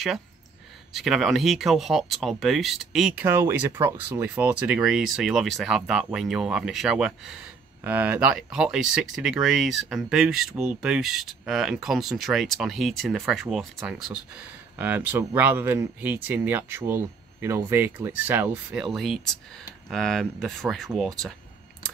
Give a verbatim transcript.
So you can have it on Eco, Hot or Boost. Eco is approximately forty degrees, so you'll obviously have that when you're having a shower. Uh, that Hot is sixty degrees, and Boost will boost uh, and concentrate on heating the freshwater tank. So, um, so rather than heating the actual, you know, vehicle itself, it'll heat um, the fresh water.